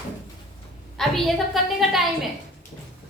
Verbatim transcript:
अभी ये सब करने का टाइम है।